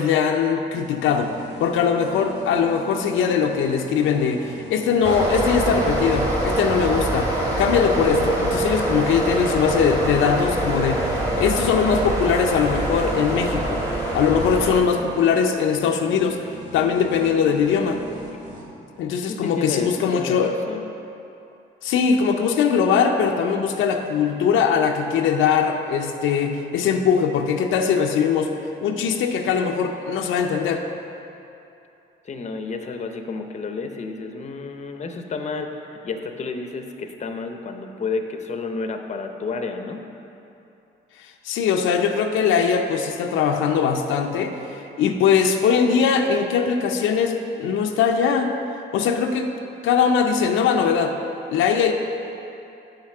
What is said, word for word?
le han criticado, porque a lo mejor a lo mejor seguía de lo que le escriben de este no, este ya está repetido, este no le gusta, cámbialo por esto. Entonces ellos como que tienen su base de, de datos como de estos son los más populares a lo mejor en México, a lo mejor son los más populares en Estados Unidos, también dependiendo del idioma. Entonces como que sí busca mucho, sí, como que busca englobar, pero también busca la cultura a la que quiere dar este, ese empuje, porque qué tal si recibimos un chiste que acá a lo mejor no se va a entender. Sí, no, y es algo así como que lo lees y dices, mmm, eso está mal, y hasta tú le dices que está mal cuando puede que solo no era para tu área, ¿no? Sí, o sea, yo creo que la I A pues está trabajando bastante, y pues hoy en día, ¿en qué aplicaciones no está ya? O sea, creo que cada una dice, nueva novedad, la I A